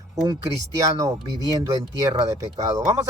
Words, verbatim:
un cristiano viviendo en tierra de pecado. Vamos a